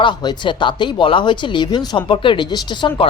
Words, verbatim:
করা হয়েছে। তাতেই বলা হয়েছে লিভ ইন সম্পর্কে রেজিস্ট্রেশন করা